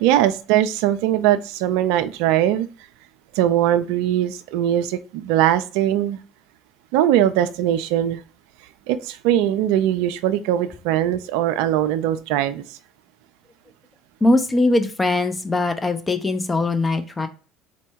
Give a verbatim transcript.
Yes, there's something about summer night drive, the warm breeze, music blasting, no real destination. It's freeing. Do you usually go with friends or alone in those drives? Mostly with friends, but I've taken solo night drive.